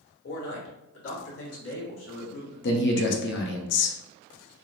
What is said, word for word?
Or night. The doctor thinks day will show improvement. Then he addressed the audience.